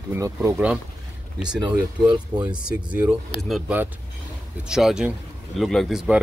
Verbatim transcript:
do not program. You see now here twelve point six zero is not bad. It's charging. It look like this battery